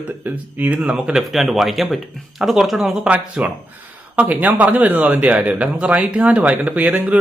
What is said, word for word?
രീതിയിൽ നമുക്ക് left hand വായിക്കാൻ പറ്റും. അത് കുറച്ചുകൂടെ നമുക്ക് പ്രാക്ടീസ് വേണം. ഓക്കെ, ഞാൻ പറഞ്ഞു വരുന്നത് അതിന്റെ കാര്യമില്ല. നമുക്ക് റൈറ്റ് ഹാൻഡ് വായിക്കേണ്ട. ഇപ്പോൾ ഏതെങ്കിലും